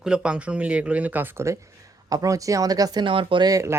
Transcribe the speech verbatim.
সবগুলো ফাংশন মিলিয়ে এগুলো কিন্তু কাজ করে। আপনার হচ্ছে আমাদের কাছ থেকে নেওয়ার পরে